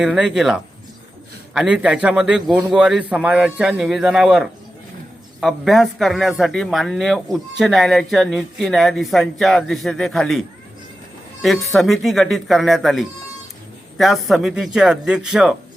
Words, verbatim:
निर्णय केला आणि त्याच्यामध्ये गोंडगोवारी समाजाच्या निवेदनावर अभ्यास करण्यासाठी माननीय उच्च न्यायालयाच्या नियुक्ती न्यायाधीशांच्या अध्यक्षतेखाली एक समिती गठीत करण्यात आली। त्या समितीचे अध्यक्ष